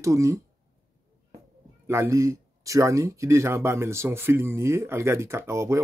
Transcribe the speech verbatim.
Tony, la li Tuani, qui déjà en bas, mais son feeling nié, elle regarde quatre ans après.